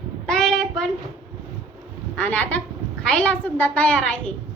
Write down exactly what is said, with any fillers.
तळले पण आणि आता खायला सुद्धा तयार आहे.